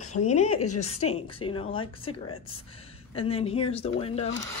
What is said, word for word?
clean it, it just stinks, you know, like cigarettes. And then here's the window.